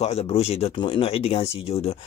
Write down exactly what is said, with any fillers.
kooxda Borussia Dortmund inuu xidigan sii joogdo